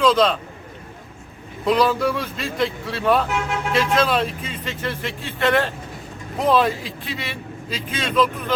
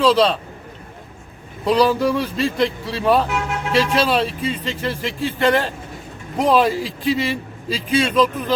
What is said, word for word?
Oda kullandığımız bir tek klima geçen ay iki yüz seksen sekiz TL, bu ay iki bin iki yüz otuz